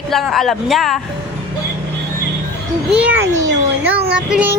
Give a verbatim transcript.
lang ang alam niya. Hindi yan yun. No, nga